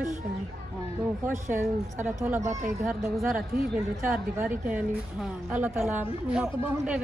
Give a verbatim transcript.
तो खुश हैं सारा थोड़ा बात घर दो गुजारा थी वेंदो चार दीवारी के अल्लाह ताला ना को बहु